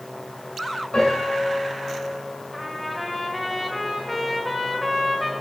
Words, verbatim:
(no speech)